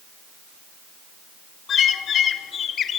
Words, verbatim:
(no speech)